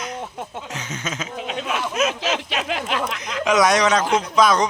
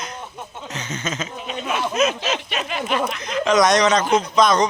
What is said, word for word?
อะไรมานะคุบป้าคุบ